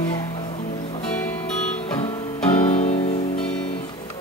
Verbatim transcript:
(no speech)